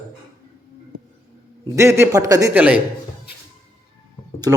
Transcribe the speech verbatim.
दे दे फटका दे त्याला एक. तुला